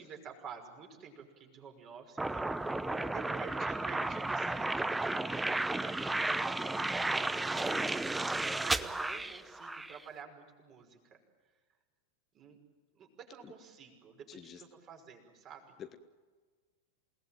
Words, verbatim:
tive essa fase, muito tempo eu fiquei de home office. Trabalhar muito com música. Não, não é que eu não consigo, depende do que eu tô fazendo, sabe? Dep